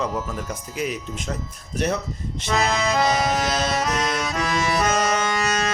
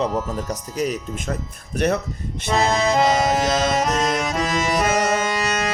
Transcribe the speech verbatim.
পাবো আপনাদের কাছ থেকে এই একটি বিষয়। তো যাই হোক,